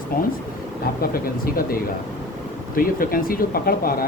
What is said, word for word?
Response आपका frequency का देगा। तो ये फ्रिक्वेंसी जो पकड़ पा रहा है